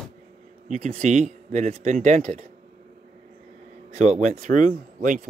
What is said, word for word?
you can see that it's been dented. So it went through lengthwise.